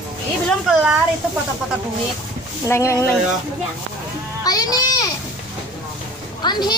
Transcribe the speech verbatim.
Ini belum kelar itu foto-foto duit. Neng neng neng. Ayo nih. I'm here.